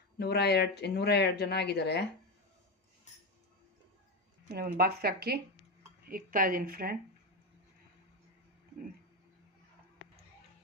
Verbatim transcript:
ನೂರ ಎರಡು ನೂರ ಎರಡು ಜನ ಆಗಿದ್ದಾರೆ. ಒಂದು ಬಾಕ್ಸ್ ಹಾಕಿ ಇಕ್ತಾ ಇದ್ದೀನಿ ಫ್ರೆಂಡ್.